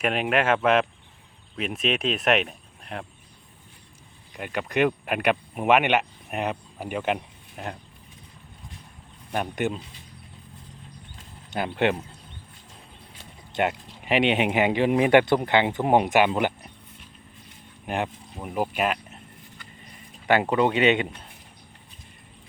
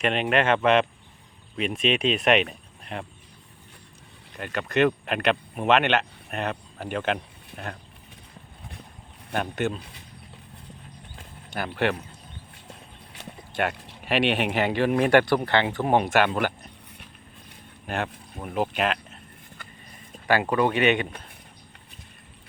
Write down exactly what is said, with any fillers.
กันเองได้ครับว่าวินซีที่ใส่เนี่ยนะครับกับคืออันกับมือวานนี่แหละนะครับอันเดียวกันนะครับน้ำเติมน้ำเพิ่มจากให้นี่แห้งๆจนมีแต่ซุ้มคังซุ้มหม่องจามหมดละนะครับหมุนโลกแงะตั้งกุโรกิเลขึ้น